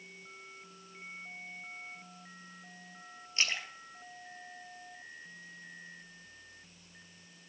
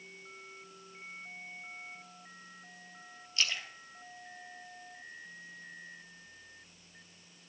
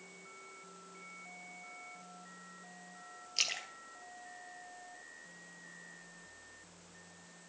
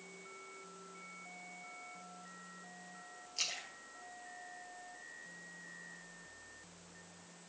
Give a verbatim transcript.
(no speech)